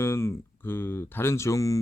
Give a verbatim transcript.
그 다른 지원